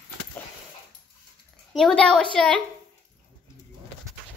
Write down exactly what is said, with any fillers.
Nie udało się.